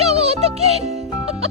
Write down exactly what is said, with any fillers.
무서워. 어떡해.